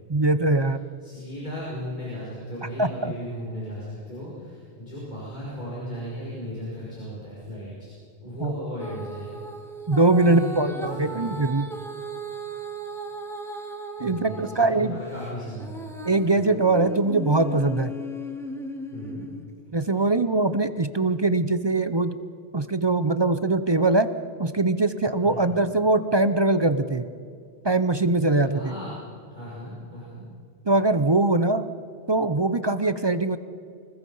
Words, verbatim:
ये तो यार सीधा घूमने जा सकते हो भाई, कभी भी घूमने जा सकते हो। जो बाहर फ़ॉरेन जाने का एक मेजर खर्चा होता है फ्लाइट्स, वो हाँ, अवॉइड हो जाएगा। दो मिनट में पहुँच जाओगे कहीं पे भी। इनफैक्ट उसका एक काफ़ी समय। एक गैजेट और है जो मुझे बहुत पसंद है। हुँ, जैसे वो नहीं, वो अपने स्टूल के नीचे से वो उसके जो मतलब उसका जो टेबल है, उसके नीचे से वो अंदर से वो टाइम ट्रेवल कर देते हैं, टाइम मशीन में चले जाते थे। हाँ। हाँ, हाँ, हाँ, हाँ। तो अगर वो हो ना, तो वो भी काफी एक्साइटिंग